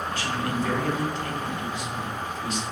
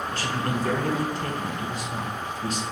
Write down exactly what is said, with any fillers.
Should have been very undertaken. He was, he was